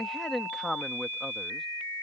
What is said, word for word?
I had in common with others